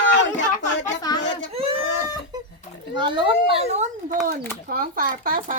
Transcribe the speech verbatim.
อย่าเปิดอย่าเปิดอย่าเปิดมาลุ้นมาลุ้นบุญของฝากป้าสา